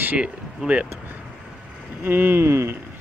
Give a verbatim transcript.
shit lip. Mmm.